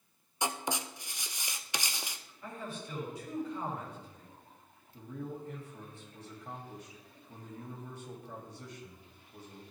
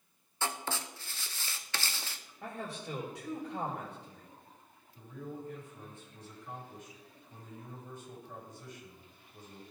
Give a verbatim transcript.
I have still two comments to make. The real inference was accomplished when the universal proposition was